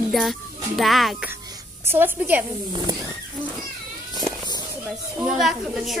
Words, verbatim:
the bag. So let's begin. Pull back from the tree.